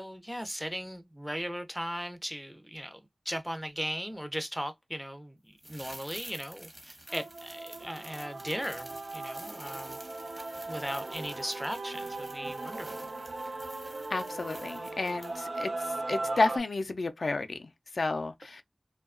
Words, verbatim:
So yeah, setting regular time to, you know, jump on the game or just talk, you know, y- normally, you know, at uh, uh, dinner, you know, um, without any distractions would be wonderful. Absolutely, and it's it's definitely needs to be a priority. So